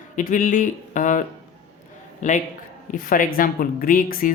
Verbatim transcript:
it will be uh, like if for example Greeks is